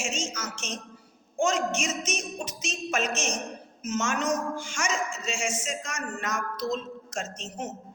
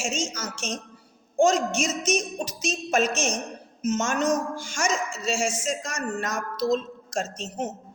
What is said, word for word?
गहरी आंखें और गिरती उठती पलकें मानो हर रहस्य का नापतोल करती हों।